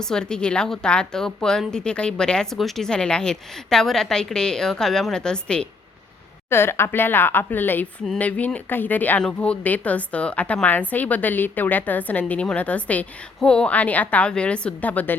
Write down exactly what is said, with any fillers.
वरती गेला होता, पण तिथे काही बऱ्याच गोष्टी झालेल्या आहेत. त्यावर आता इकडे काव्या म्हणत असते, तर आपल्याला आपलं लाईफ नवीन काहीतरी अनुभव देत असतं. आता माणसंही बदलली, तेवढ्यातच नंदिनी म्हणत असते, हो आणि आता वेळसुद्धा बदलली.